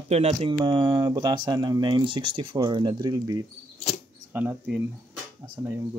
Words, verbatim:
After nating mabutasan ng nine sixty-four na drill bit, saka natin, asa na yung